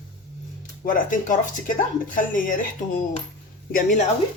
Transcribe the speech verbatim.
ورقتين كرفس كده، بتخلي ريحته جميله قوي.